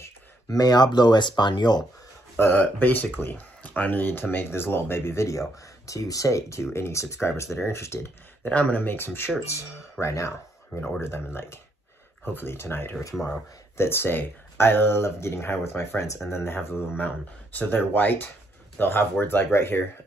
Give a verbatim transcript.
Me hablo español. Uh, basically, I need to make this little baby video to say to any subscribers that are interested that I'm going to make some shirts right now. I'm going to order them in, like, hopefully tonight or tomorrow, that say, I love getting high with my friends, and then they have a little mountain. So they're white. They'll have words like right here,